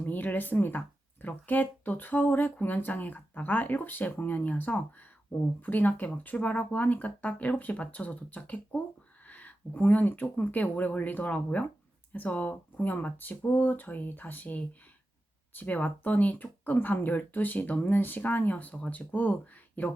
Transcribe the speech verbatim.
일을 했습니다. 그렇게 또 서울에 공연장에 갔다가 일곱 시에 공연이어서 오, 불이 났게 막 출발하고 하니까 딱 일곱 시 맞춰서 도착했고 공연이 조금 꽤 오래 걸리더라고요. 그래서 공연 마치고 저희 다시 집에 왔더니 조금 밤 열두 시 넘는 시간이었어가지고 이렇게